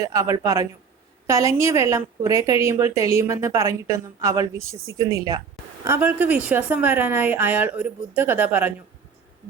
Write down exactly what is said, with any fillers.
അവൾ പറഞ്ഞു. കലങ്ങിയ വെള്ളം കുറെ കഴിയുമ്പോൾ തെളിയുമെന്ന് പറഞ്ഞിട്ടൊന്നും അവൾ വിശ്വസിക്കുന്നില്ല. അവൾക്ക് വിശ്വാസം വരാനായി അയാൾ ഒരു ബുദ്ധ കഥ പറഞ്ഞു.